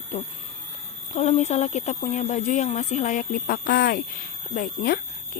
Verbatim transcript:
Tuh. Kalau misalnya kita punya baju yang masih layak dipakai, baiknya